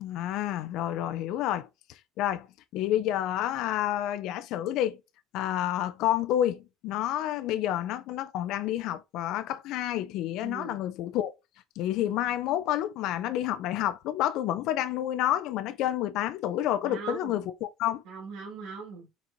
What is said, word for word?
À, rồi, rồi, hiểu rồi. Rồi, vậy bây giờ à, giả sử đi, à, con tôi nó bây giờ nó nó còn đang đi học ở cấp hai thì nó là Ừm. người phụ thuộc. Vậy thì mai mốt á, lúc mà nó đi học đại học, lúc đó tôi vẫn phải đang nuôi nó, nhưng mà nó trên mười tám tuổi rồi, có được tính là người Hông. phụ thuộc không? Hông, hông, hông.